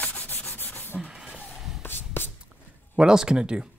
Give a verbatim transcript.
What else can it do?